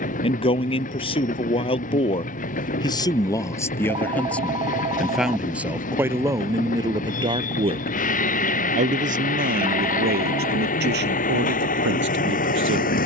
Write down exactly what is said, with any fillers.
and going in pursuit of a wild boar. He soon lost the other huntsmen, and found himself quite alone in the middle of a dark wood. Out of his mind with rage, the magician ordered the prince to be pursued.